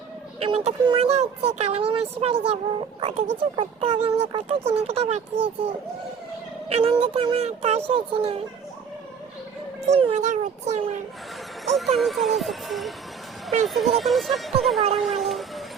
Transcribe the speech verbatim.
আমার তো খুব মজা হচ্ছে, কাল আমি মাসি বাড়ি যাবো, কত কিছু করতে হবে, আমাকে কত কেনাকাটা বাকি আছে, আনন্দে তো আমার তস হয়েছে না, কি মজা হচ্ছে আমার। এই তো আমি চলে এসেছি মাসিদের এখানে সব থেকে বড় মলে।